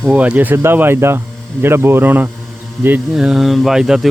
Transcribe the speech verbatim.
ਉਹ ਅਜੇ ਸਿੱਧਾ ਵੱਜਦਾ ਜਿਹੜਾ ਬੋਰ ਹੋਣਾ, ਜੇ ਵੱਜਦਾ ਤਾਂ